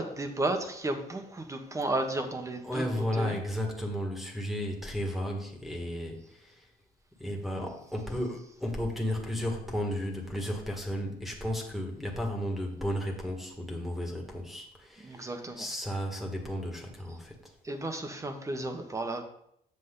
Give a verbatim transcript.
débattre, il y a beaucoup de points à dire dans les Ouais, deux voilà, côtés. exactement. Le sujet est très vague et, et bah, on peut, on peut obtenir plusieurs points de vue de plusieurs personnes et je pense qu'il n'y a pas vraiment de bonne réponse ou de mauvaise réponse. Exactement. Ça, ça dépend de chacun en fait. Et ben, ça fait un plaisir de parler